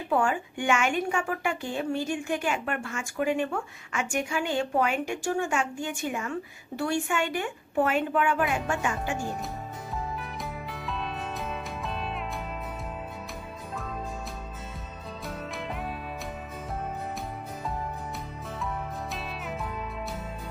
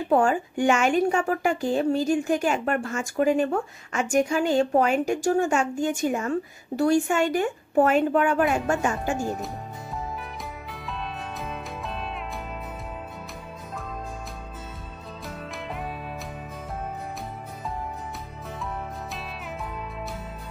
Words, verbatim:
এরপর লাইলিন কাপড়টাকে মিডিল থেকে একবার ভাঁজ করে নেব। আর যেখানে পয়েন্টের জন্য দাগ দিয়েছিলাম দুই সাইডে পয়েন্ট বরাবর একবার দাগটা দিয়ে দেব।